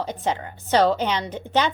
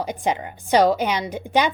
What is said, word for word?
et cetera. So, and that's